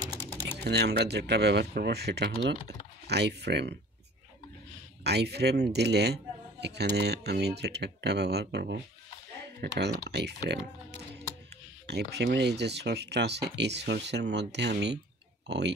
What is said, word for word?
এখানে আমরা যেটা ব্যবহার করব সেটা হলো আই ফ্রেম। আই ফ্রেম দিলে এখানে আমি যেটা একটা ব্যবহার করব সেটা হলো আই ফ্রেম। আই ফ্রেমের এই যে সোর্সটা আছে এই সোর্সের মধ্যে আমি ওই